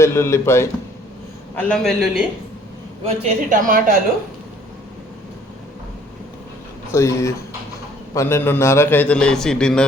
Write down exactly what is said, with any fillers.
వెల్లుల్లిపాయ, అల్లం వెల్లుల్లి, ఇవి వచ్చేసి టమాటాలు. సో ఈ పన్నెండున్నరకు అయితే లేచి డిన్నర్